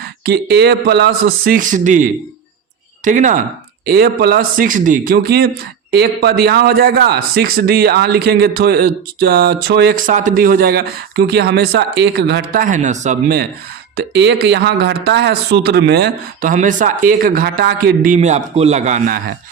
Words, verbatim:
कि ए plus six D, ठीक ना, ए प्लस सिक्स डी, क्योंकि एक पद यहाँ हो जाएगा, सिक्स डी यहाँ लिखेंगे तो छो एक सात डी हो जाएगा, क्योंकि हमेशा एक घटता है ना सब में, तो एक यहाँ घटता है सूत्र में, तो हमेशा एक घटा के डी में आपको लगाना है।